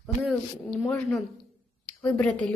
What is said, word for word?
Вони можна вибрати